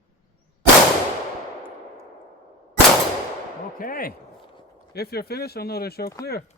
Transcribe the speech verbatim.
Okay. If you're finished, I'll know the show clear.